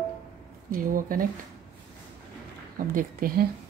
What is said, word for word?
ये हुआ कनेक्ट। अब देखते हैं